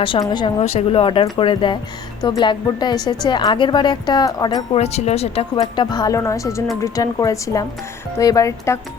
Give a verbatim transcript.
সঙ্গে সঙ্গে সেগুলো অর্ডার করে দেয়। তো ব্ল্যাকবোর্ডটা এসেছে, আগের বারে একটা অর্ডার করেছিল সেটা খুব একটা ভালো নয়, সেজন্য রিটার্ন করেছিলাম। তো এবারেরটা